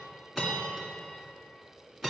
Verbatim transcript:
(no speech)